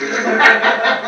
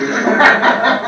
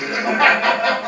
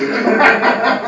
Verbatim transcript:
(no speech)